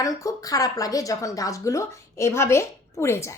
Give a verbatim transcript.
কারণ খুব খারাপ লাগে যখন গাছগুলো এভাবে পুড়ে যায়।